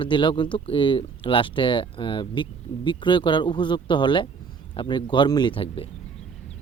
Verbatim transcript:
দিলেও কিন্তু এই লাস্টে বিক্রয় করার উপযুক্ত হলে আপনি ঘর মিলি থাকবে।